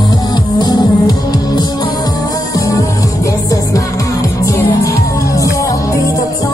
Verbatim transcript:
(no speech)